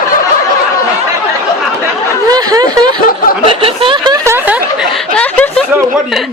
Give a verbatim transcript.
So what do you